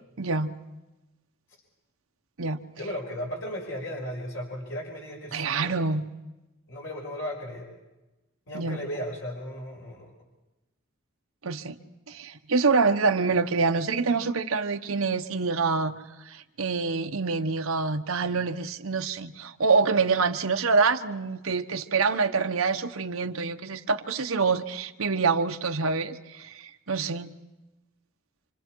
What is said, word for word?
Ya, ya. Yo me lo quedo. Aparte, no me fiaría de nadie. O sea, cualquiera que me diga que es un diez, Claro, no me lo no me lo va a creer. Ni aunque ya, le vea, o sea, no no no no no. pues sí. Yo seguramente también me lo quede, a no ser que tenga súper claro de quién es y diga, eh, y me diga tal, no neces no sé. O, o que me digan, si no se lo das, mm, te, te espera una eternidad de sufrimiento. Yo qué sé, tampoco sé si luego viviría a gusto, ¿sabes? No sé.